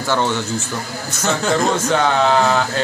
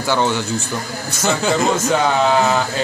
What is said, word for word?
Santa Rosa, giusto? Santa Rosa è